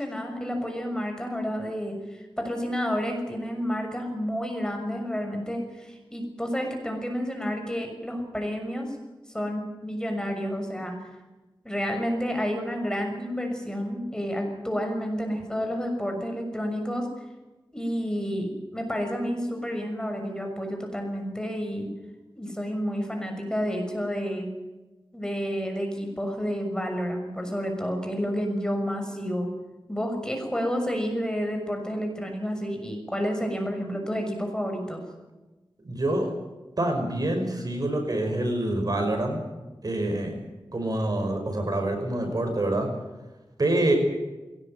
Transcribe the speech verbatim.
El apoyo de marcas, ¿verdad? De patrocinadores, tienen marcas muy grandes realmente. Y vos sabés que tengo que mencionar que los premios son millonarios, o sea, realmente hay una gran inversión eh, actualmente en esto de los deportes electrónicos y me parece a mí súper bien, la verdad que yo apoyo totalmente y, y soy muy fanática de hecho de, de, de equipos de Valorant, por sobre todo, que es lo que yo más sigo. ¿Vos qué juegos seguís de deportes electrónicos así y cuáles serían, por ejemplo, tus equipos favoritos? Yo también sigo lo que es el Valorant, eh, como, o sea, para ver como deporte, ¿verdad? Pero